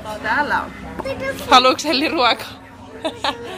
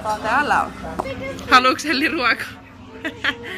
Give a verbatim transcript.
Täällä on. Haluatko Elli ruokaa?